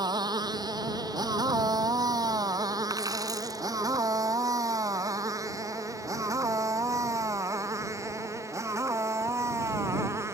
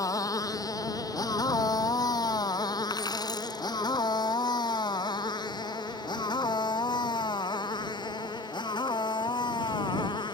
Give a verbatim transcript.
(no speech)